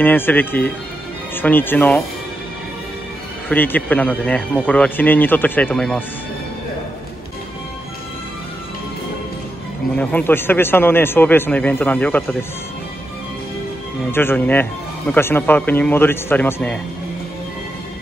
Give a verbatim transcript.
記念すべき初日のフリーキップなのでね、もうこれは記念に取っておきたいと思います。でもね、本当久々のねショーベースのイベントなんで良かったです、ね、徐々にね昔のパークに戻りつつありますね。